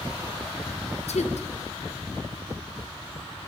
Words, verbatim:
Toot.